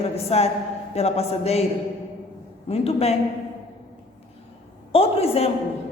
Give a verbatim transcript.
atravessar pela passadeira? Muito bem. Outro exemplo.